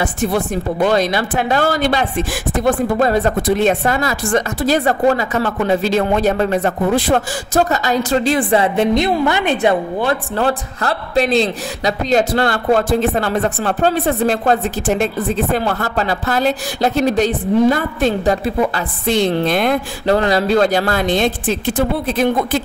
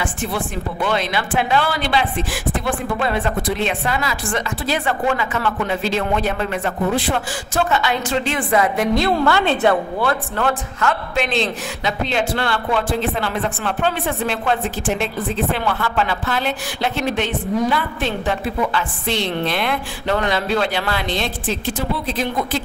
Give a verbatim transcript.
Steve Simple Boy na mtandaoni. Basi Steve Simple Boy ameweza kutulia sana. Hatujaweza kuona kama kuna video moja ambayo imeweza kurushwa toka a introduce the new manager, what's not happening. Na pia tunaona kwa watu wengi sana wameweza kusema promises zimekuwa zikitendeka zikisemwa hapa na pale, lakini there is nothing that people are seeing eh. Na wanaambiwa jamani eh, kitubuki